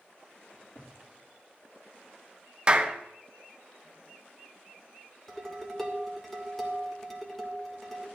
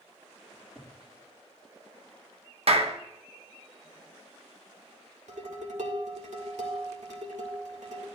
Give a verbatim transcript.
(no speech)